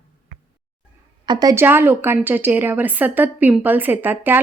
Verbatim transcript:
आता ज्या लोकांच्या चेहऱ्यावर सतत पिंपल्स येतात त्या